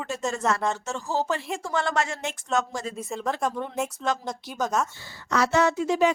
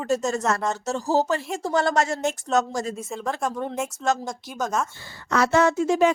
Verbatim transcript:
कुठेतरी जाणार. तर हो, पण हे तुम्हाला माझ्या नेक्स्ट व्लॉगमध्ये दिसेल बरं का, म्हणून नेक्स्ट व्लॉग नक्की बघा. आता तिथे बॅक